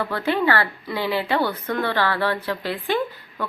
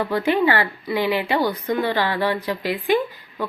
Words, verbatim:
కాకపోతే నా నేనైతే వస్తుందో రాదో అని చెప్పేసి